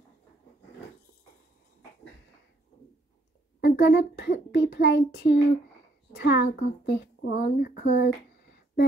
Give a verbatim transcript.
I'm gonna p be playing two tag of this one because